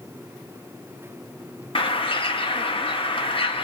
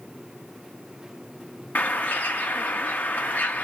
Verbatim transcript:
(no speech)